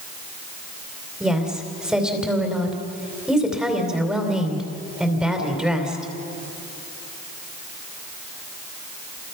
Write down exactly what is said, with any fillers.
Yes, said Chateau Renaud. These Italians are well named, and badly dressed.